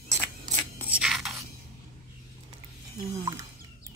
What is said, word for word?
Hmm.